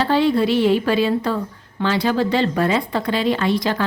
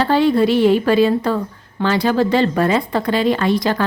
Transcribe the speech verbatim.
सकाळी घरी येईपर्यंत माझ्याबद्दल बऱ्याच तक्रारी आईच्या कानावर